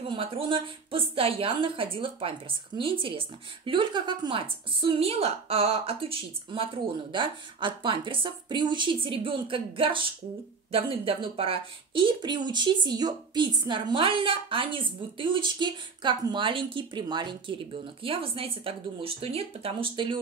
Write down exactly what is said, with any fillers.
Матрона постоянно ходила в памперсах. Мне интересно, Лёлька как мать сумела а, отучить Матрону, да, от памперсов, приучить ребенка к горшку, давным-давно пора, и приучить ее пить нормально, а не с бутылочки, как маленький-прималенький ребенок. Я, вы знаете, так думаю, что нет, потому что Лёля